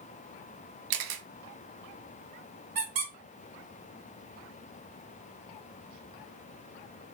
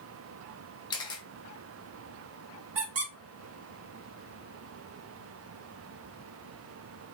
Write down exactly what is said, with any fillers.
(no speech)